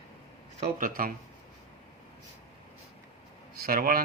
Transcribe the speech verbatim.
સૌપ્રથમ સરવાળા